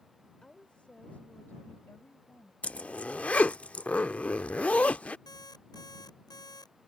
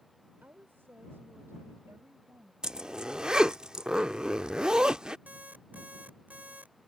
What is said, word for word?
I would say you will get every